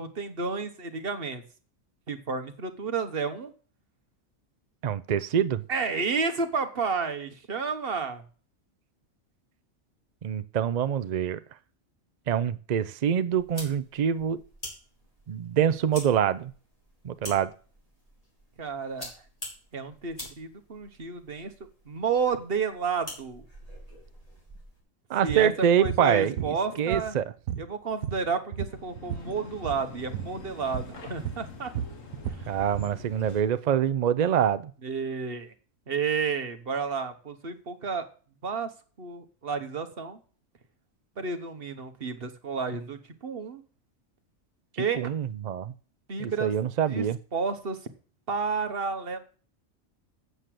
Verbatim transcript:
tendões e ligamentos. Que forma estruturas é um... É um tecido? É isso, papai! Chama! Então vamos ver. É um tecido conjuntivo denso modulado. Modelado. Cara, é um tecido conjuntivo denso modelado. Acertei, pai. Resposta, esqueça. Eu vou considerar porque você colocou modulado e é modelado. Calma, na segunda vez eu falei modelado. E, e, bora lá. Possui pouca vascularização. Predominam fibras colágenas do tipo um. Tipo e um, ó. Fibras Isso aí eu não sabia. Expostas paralel...